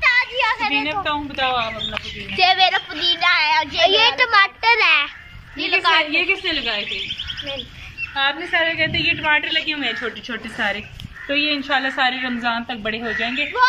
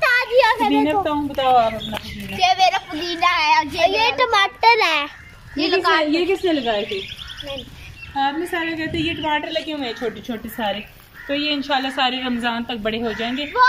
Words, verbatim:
पुदीने बताऊं, बताओ आप अपना पुदीना। ये मेरा पुदीना है, ये, ये टमाटर है। ये लगा, ये किसने लगाए थे? आपने सारे कहते ये टमाटर लगे हुए हैं छोटे छोटे सारे, तो ये इंशाल्लाह सारे रमजान तक बड़े हो जाएंगे।